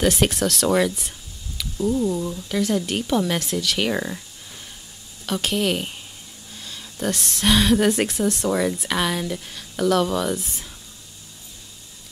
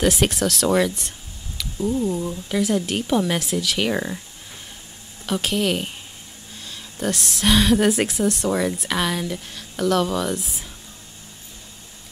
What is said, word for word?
the Six of Swords. Ooh, there's a deeper message here. Okay. The, the Six of Swords and the Lovers.